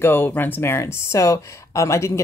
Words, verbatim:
go run some errands. So um, I didn't get